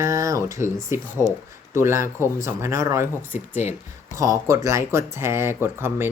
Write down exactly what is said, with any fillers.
เก้าถึงสิบหกตุลาคมสองพันห้าร้อยหกสิบเจ็ดขอกดไลค์กดแชร์กดคอมเมนต์